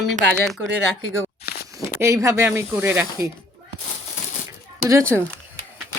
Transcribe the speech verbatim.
আমি বাজার করে রাখি গো, এইভাবে আমি করে রাখি, বুঝেছো?